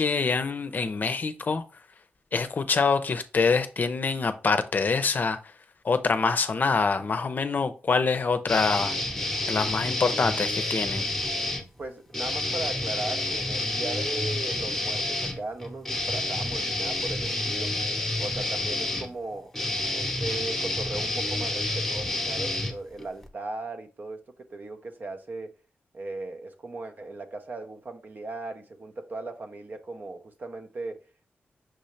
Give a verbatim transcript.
que allá en, en México he escuchado que ustedes tienen, aparte de esa, otra más sonada. Más o menos, ¿cuál es otra de las más importantes que tienen? Pues nada más para aclarar, en el Día de los Muertos acá no nos disfrazamos ni nada por el estilo. O sea, también es como este cotorreo un poco más respetuoso, ¿sabes? El altar y todo esto que te digo que se hace, eh, es como en, en la casa de algún familiar y se junta toda la familia como justamente